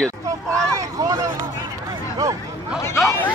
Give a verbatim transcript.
Go, go, go.